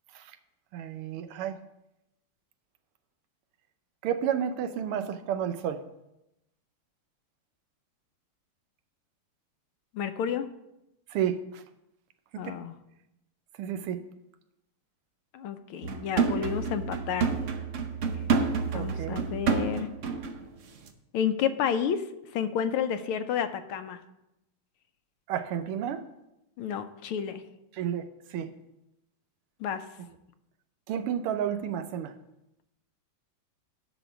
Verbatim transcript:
Eh, ay. ¿Qué planeta es el más cercano al Sol? ¿Mercurio? Sí. Oh. Sí, sí, sí. Ok, ya volvimos a empatar. Vamos okay. a ver. ¿En qué país se encuentra el desierto de Atacama? ¿Argentina? No, Chile. Chile, sí. Vas. ¿Quién pintó La Última Cena?